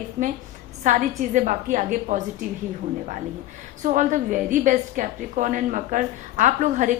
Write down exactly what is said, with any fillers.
Life में सारी चीजें बाकी आगे पॉजिटिव ही होने वाली हैं। So all the very best Capricorn and मकर। आप लोग हर एक